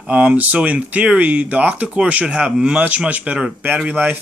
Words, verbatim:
Um, so in theory, the octa-core should have much, much better battery life.